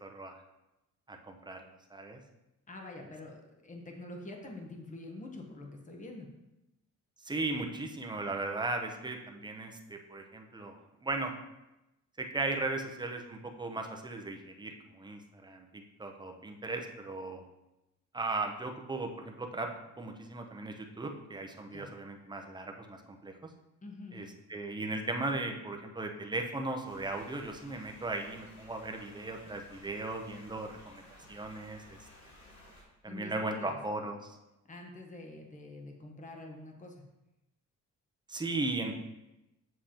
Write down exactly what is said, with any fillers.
estorba a comprarlo, ¿sabes? Ah, vaya, pero en tecnología también te influyen mucho por lo que estoy viendo. Sí, muchísimo, la verdad es que también, este, por ejemplo, bueno, sé que hay redes sociales un poco más fáciles de digerir como Instagram, TikTok o Pinterest, pero ah, yo ocupo, por ejemplo, otra ocupo muchísimo también es YouTube, que ahí son videos Ya. obviamente más largos, más complejos. Ujú. Este, y en el tema de, por ejemplo, de teléfonos o de audio, yo sí me meto ahí, me pongo a ver video tras video, viendo recomendaciones, este, también luego entro a Investigas foros. antes de de de comprar alguna cosa. Sí, en